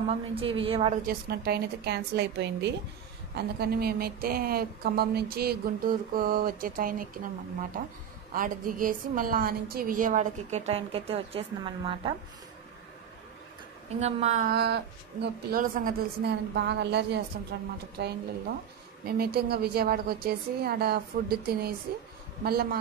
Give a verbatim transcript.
ఖమ్మం నుంచి విజయవాడకు చేసుకున్న ట్రైన్ అయితే క్యాన్సిల్ అయిపోయింది. అందుకని మేమైతే ఖమ్మం నుంచి గుంటూరుకు వచ్చే ట్రైన్ ఎక్కినాం అనమాట. ఆడ దిగేసి మళ్ళీ ఆ నుంచి విజయవాడకి ఎక్కే ట్రైన్కి అయితే వచ్చేసినాం అనమాట. ఇంకా మా ఇంకా పిల్లల సంగతి తెలిసింది కానీ బాగా అల్లరి చేస్తుంటారు అనమాట ట్రైన్లలో. మేమైతే ఇంకా విజయవాడకు వచ్చేసి ఆడ ఫుడ్ తినేసి మళ్ళీ మా